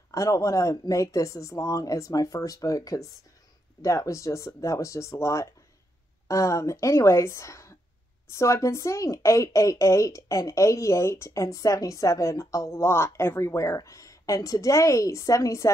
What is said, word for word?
I don't want to make this as long as my first book, because that was just, that was just a lot. Um, anyways, so I've been seeing eight eight eight and eighty-eight and seventy-seven a lot everywhere. And today, seventy-seven